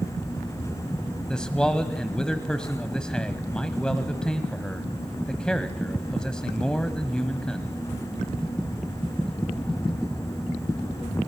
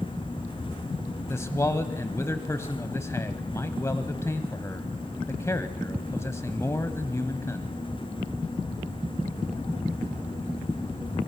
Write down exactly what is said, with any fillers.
The squalid and withered person of this hag might well have obtained for her the character of possessing more than human cunning.